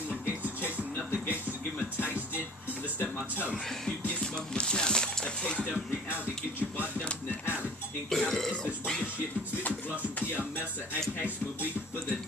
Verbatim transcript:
Gangster chasing another gangster, give him a taste it. Let's step my toes. You get smoked my challenge. A taste of reality, get your body dumped in the alley. In Cali, it's this real shit. Spit the brush from E M S, A K, smoothie for the